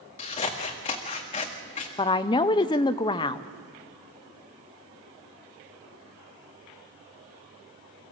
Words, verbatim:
but I know it is in the ground.